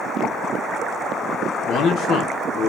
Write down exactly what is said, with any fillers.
One in front.